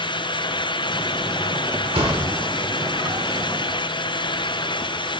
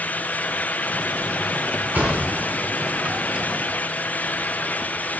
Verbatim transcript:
(no speech)